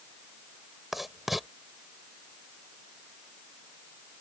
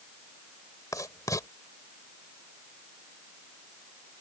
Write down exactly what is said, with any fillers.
(no speech)